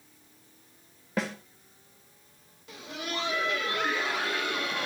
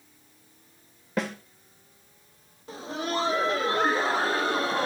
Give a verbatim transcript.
(no speech)